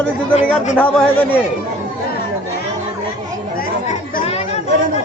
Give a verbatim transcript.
Dito rin ka, ginawa ba ito niya?